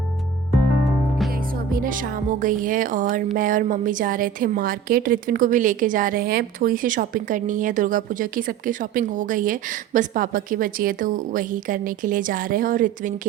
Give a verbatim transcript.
सो अभी ना शाम हो गई है और मैं और मम्मी जा रहे थे मार्केट। रित्विन को भी लेके जा रहे हैं, थोड़ी सी शॉपिंग करनी है दुर्गा पूजा की। सबकी शॉपिंग हो गई है, बस पापा की बची है तो वही करने के लिए जा रहे हैं। और रित्विन के